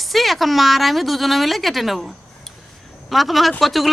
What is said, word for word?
এখন মা আর আমি দুজনে মিলে কেটে নেব। মা তোমাকে কচুগুলো